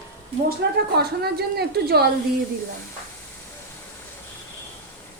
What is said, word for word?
মশলাটা কষানোর জন্য একটু জল দিয়ে দিলাম।